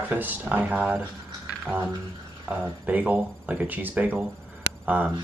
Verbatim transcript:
Breakfast, I had um, a bagel, like a cheese bagel. Um,